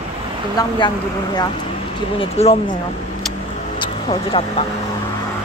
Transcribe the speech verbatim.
낭비한 기분이야. 기분이 더럽네요. 거지 같다.